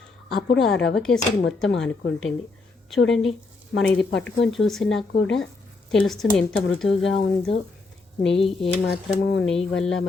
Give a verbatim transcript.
అప్పుడు ఆ రవ్వ కేసరి మొత్తం ఆనుకుంటుంది. చూడండి, మనం ఇది పట్టుకొని చూసినా కూడా తెలుస్తుంది ఎంత మృదువుగా ఉందో. నెయ్యి ఏమాత్రము నెయ్యి వల్ల